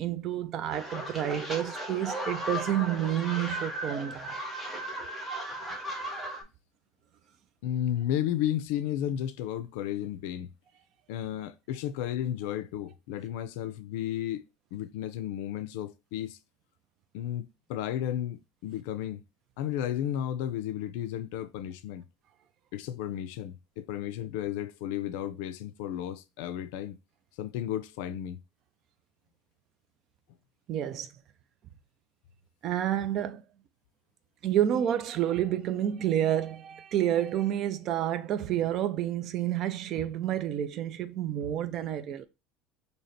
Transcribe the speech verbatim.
into that brighter space, it doesn't mean you should turn back. Mm, maybe being seen isn't just about courage and pain. Uh, it's a courage and joy too. Letting myself be witness in moments of peace, mm, pride, and becoming. I'm realizing now the visibility isn't a punishment. It's a permission. A permission to exit fully without bracing for loss every time something good find me. Yes. And uh, you know what's slowly becoming clear clear to me is that the fear of being seen has shaped my relationship more than I real